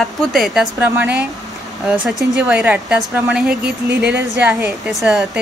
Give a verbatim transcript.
सातपुते त्याचप्रमाणे सचिनजी वैराट त्याचप्रमाणे हे गीत लिहिलेले जे आहे ते स